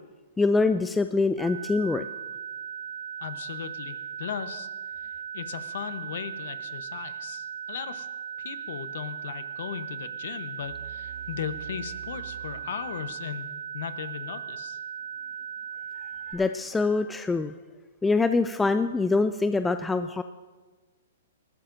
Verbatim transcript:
You learn discipline and teamwork. Absolutely. Plus, it's a fun way to exercise. A lot of people don't like going to the gym, but they'll play sports for hours and not even notice. That's so true. When you're having fun, you don't think about how hard